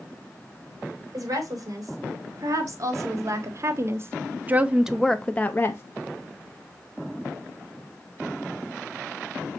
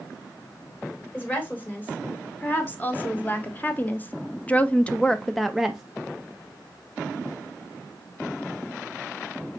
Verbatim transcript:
His restlessness, perhaps also his lack of happiness, drove him to work without rest.